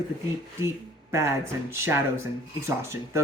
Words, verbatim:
With the deep, deep bags and shadows and exhaustion. Those